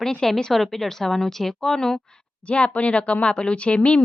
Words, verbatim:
આપણે સેમી સ્વરૂપે દર્શાવવાનું છે. કોનું? જે આપણને રકમમાં આપેલું છે મી